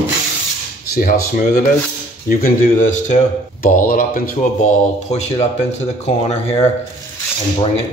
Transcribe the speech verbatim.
See how smooth it is? You can do this too. Ball it up into a ball, push it up into the corner here, and bring it